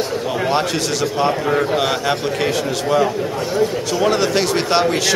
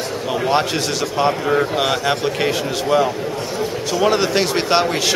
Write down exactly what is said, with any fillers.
Uh, watches is a popular uh, application as well. So one of the things we thought we should